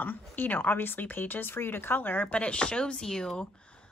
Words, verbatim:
you know, obviously pages for you to color, but it shows you